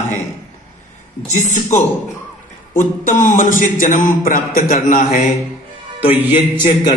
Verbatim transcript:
है। जिसको उत्तम मनुष्य जन्म प्राप्त करना है तो यज्ञ कर